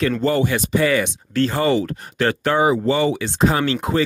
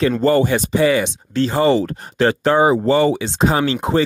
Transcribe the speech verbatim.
second woe has passed. Behold, the third woe is coming quick.